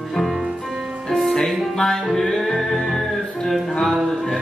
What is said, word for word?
Es hängt mein höchsten Halt.